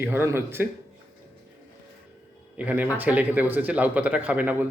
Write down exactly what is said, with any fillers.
শিহরণ হচ্ছে। এখানে আমার ছেলে খেতে বসেছে, লাউ পাতাটা খাবে না বলতে